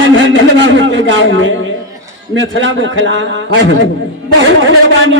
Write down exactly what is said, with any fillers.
गाँव में मिथिला बुखला बहुत जवानी